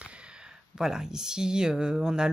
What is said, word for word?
Voilà, ici, euh, on a